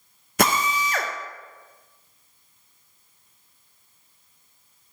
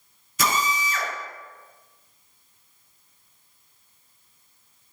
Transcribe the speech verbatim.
(no speech)